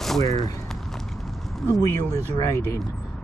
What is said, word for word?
where the wheel is riding.